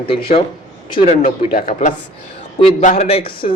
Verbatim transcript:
তিনশো চুরানব্বই টাকা প্লাস উইথ বাহরাইন এক্সচেঞ্জ